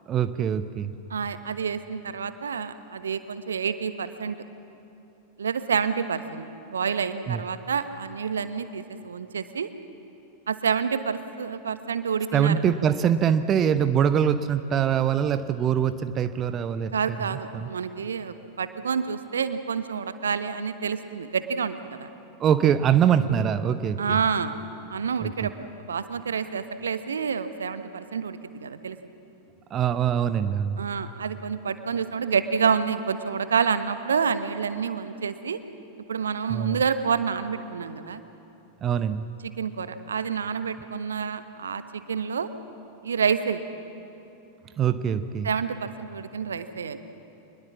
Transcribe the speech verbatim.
Okay. Okay. ఆ! అది ఏసిన తర్వాత అది కొంచెం ఎయిటీ పర్సెంట్ లేదా సెవెంటీ పర్సెంట్ బాయిల్ అయిన ఓకే. తర్వాత ఆ నీళ్ళన్నీ తీసేసి ఉంచేసి, ఆ సెవెంటీ పర్స్ పర్సెంట్ ఉడికిన సెవెంటీ పర్సెంట్ అంటే ఏంటి బుడగలు వచ్చినట్టా రావాలా? లేకపోతే గోరువెచ్చని టైప్‌లో రావాలా? కాదు, ఎట్లండి కాదు. మొత్తం? మనకి పట్టుకొని చూస్తే ఇంకొంచెం ఉడకాలి అని తెలుస్తుంది. గట్టిగా ఉంటది కదా! ఓకే. అన్నం అంటున్నారా? ఓకే. ఆ! ఓకే. అన్నం ఓకే. ఉడికేటప్పుడు. బాస్మతి రైస్ ఎసట్లేసి ఒక సెవెంటీ పర్సెంట్ ఉడికిద్ది కదా! తెలిసిద్ది. ఆ! ఆ! అవునండి. అవును. ఆ! అది కొంచెం పట్టుకొని చూసినప్పుడు గట్టిగా ఉంది. ఇంకొంచెం ఉడకాలి అన్నప్పుడు ఆ నీళ్ళన్నీ వంచేసి, ఇప్పుడు మనం అవును. ముందుగానే కూర నానబెట్టుకున్నాం కదా! అవునండి. చికెన్ కూర. అది నానబెట్టుకున్న ఆ చికెన్‌లో ఈ రైస్ ఎయ్యాలి. ఓకే. ఓకే. సెవెంటీ పర్సెంట్ ఉడికిన రైస్ ఎయ్యాలి.